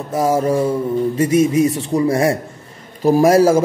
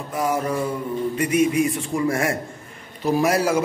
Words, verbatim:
और दीदी भी इस स्कूल में है, तो मैं लगभग